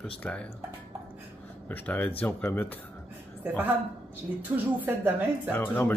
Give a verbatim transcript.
plus clair. Je t'aurais dit, on pourrait mettre... Stéphane, on... je l'ai toujours fait de même. Ça ah, non, mais